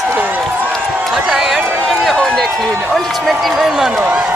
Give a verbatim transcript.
So, hat er erst Hunde gekriegt und es schmeckt ihm immer noch.